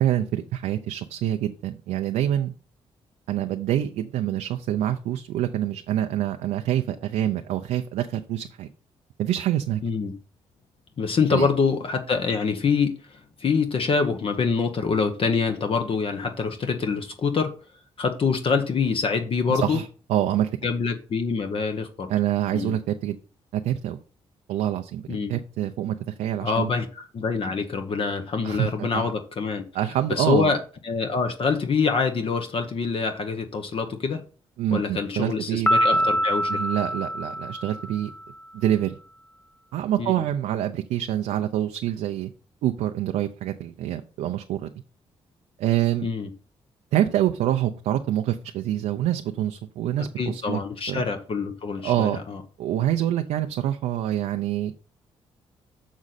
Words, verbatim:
فعلًا فِرِق في حياتي الشخصية جدًا، يعني دايمًا أنا باتضايق جدًا من الشخص اللي معاه فلوس يقول لك أنا مش أنا أنا أنا خايف أغامر أو خايف أدخّل فلوسي في حاجة، ما فيش حاجة اسمها كده. إمم. بس أنت ليه؟ برضه حتى يعني في في تشابه ما بين النقطة الأولى والتانية، أنت برضه يعني حتى لو اشتريت السكوتر خدته واشتغلت بيه، سعيت بيه برضه، صح، آه، عملت كده. جاب لك بيه مبالغ برضه. أنا عايز أقول إمم. لك تعبت جدًا، أنا تعبت أوي، والله العظيم بجد إمم. تعبت فوق ما تتخيل آه، عشان باينة باينة عليك ربنا الحمد لله ربنا يعوضك كمان. الحمد بس هو آه. آآ، آه، اشتغلت بيه عادي اللي هو اشتغلت بيه اللي هي حاجات التوصيلات وكده، إمم، والّا إمم، كان شغل اشتغلت بيه استثماري أكتر بيع في وشِرا؟ لأ، لأ، لأ، لأ، اشتغلت بيه delivery على إمم. مطاعم، على applications، على توصيل زي Uber inDrive الحاجات اللي هي بتبقى مشهورة دي. آمم، إمم. تعبت أوي بصراحة وكنت اتعرّضت لمواقف مش لذيذة وناس بتنصب وناس أكيد بتبُص لك طبعًا، في الشارع كلّه، شغل الشارع آه، آه. وعايز أقول لك يعني بصراحة يعني